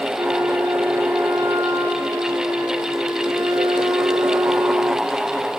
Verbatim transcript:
(no speech)